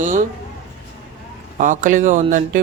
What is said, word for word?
ఆకలిగా ఉందంటే